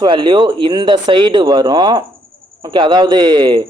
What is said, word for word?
Value இந்த side வரும். Okay, அதாவது